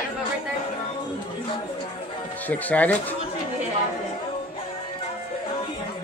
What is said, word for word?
Right there. She excited?